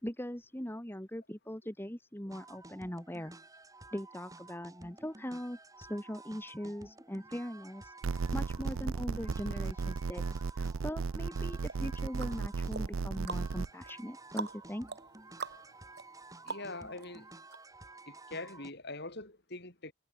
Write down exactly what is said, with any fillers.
Because, you know, younger people today seem more open and aware. They talk about mental health, social issues, and fairness much more than older generations did. Well, maybe the future will naturally become more compassionate, don't you think? Yeah, I mean, it can be. I also think